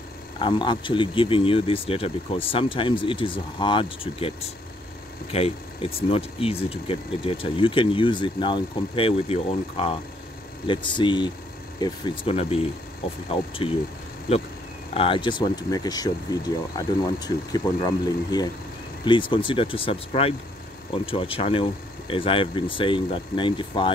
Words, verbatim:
I'm actually giving you this data because sometimes it is hard to get. Okay, it's not easy to get the data. You can use it now and compare with your own car. Let's see if it's going to be of help to you. Look, I just want to make a short video. I don't want to keep on rambling here. Please consider to subscribe onto our channel. As I have been saying, that ninety-five